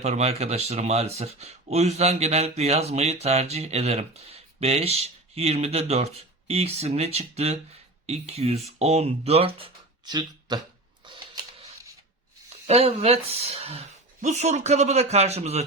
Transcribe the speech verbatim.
yaparım arkadaşlarım maalesef. O yüzden genellikle yazmayı tercih ederim. beş, yirmide dört. X'im ne çıktı? iki yüz on dört çıktı. Evet. Bu soru kalıbı da karşımıza